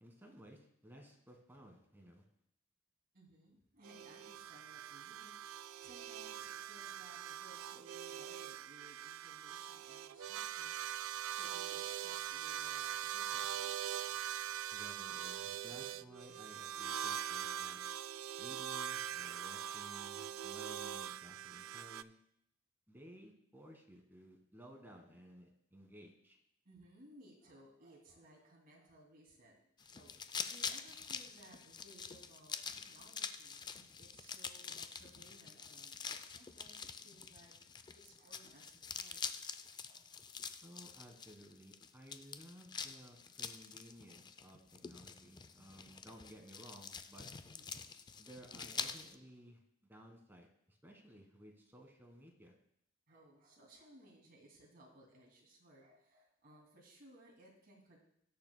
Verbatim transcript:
in some ways, less profound, you know. Mm-hmm. And I understand what you mean. Sometimes it feels like this really worried with information and Definitely. That's why I appreciate things like reading or watching well-made documentaries. They force you to slow down and engage. Mm-hmm, me too. It's like a mental reset. So, do you ever feel that digital technology is so pervasive and sometimes feel like it's pulling us apart? Oh, absolutely. I love the convenience of technology. Um, don't get me wrong, but there are definitely downsides, especially with social media. Oh, social media is a double-edged sword. Uh, for sure, it can con-